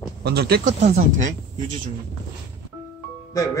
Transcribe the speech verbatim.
완전 깨끗한 상태 유지 중입니다. 네,